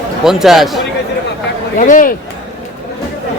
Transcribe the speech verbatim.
পঞ্চাশ